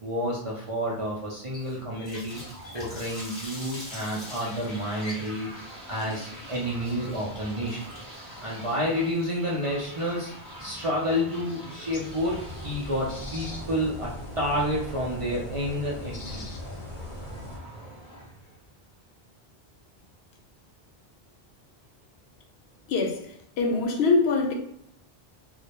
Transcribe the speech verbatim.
was the fault of a single community portraying Jews and other minority as enemies of the nation. And by reducing the nationals' struggle to shape vote, he got people a target from their anger extremes. Yes, emotional politi-